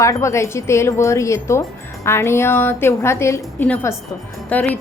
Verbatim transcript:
वाट बघायची, तेल वर येतो आणि तेवढा तेल इनफ असतो. तर